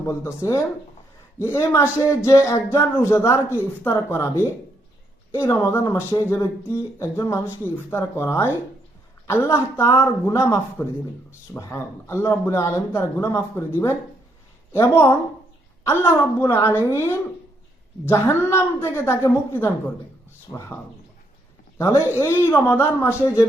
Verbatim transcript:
বলতেছেন যে এই মাসে যে একজন রোজাদারকে ইফতার করাবে, এই রমাদান মাসে যে ব্যক্তি একজন মানুষকে ইফতার করায় আল্লাহ তার গুনাহ মাফ করে দিবেন। সুবহানাল্লাহ, আল্লাহ রাব্বুল আলামিন তার গুনাহ মাফ করে দিবেন এবং আল্লাহ রাব্বুল আলামিন জাহান্নাম থেকে তাকে মুক্তি দান করবেন। সুবহানাল্লাহ। তাহলে এই রমাদান মাসে যে